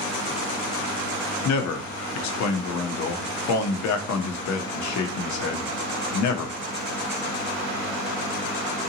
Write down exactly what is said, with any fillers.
Never, exclaimed Lorenzo, falling back on his bed and shaking his head. Never.